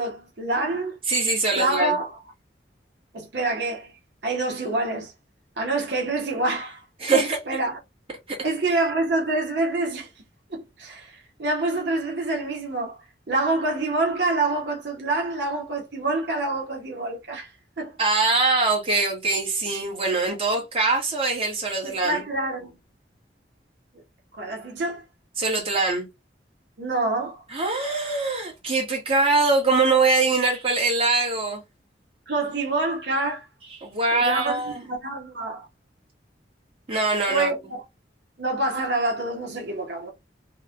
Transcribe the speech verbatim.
Lan. Sí, sí, solo es Lan. Espera, que hay dos iguales. Ah, no, es que hay tres iguales. Espera. Es que me ha puesto tres veces. Me ha puesto tres veces el mismo. Lago Cocibolca, Lago Cochutlán, Lago Cocibolca, Lago Cocibolca. Ah, ok, ok, sí. Bueno, en todo caso es el Está Solotlán. claro. ¿Cuál has dicho? Solotlán. No. ¡Ah! ¡Qué pecado! ¿Cómo no voy a adivinar cuál es el lago? Cocibolca. El lago ¡Wow! sin agua. No, no, no. Bueno, no pasa nada, todos nos equivocamos.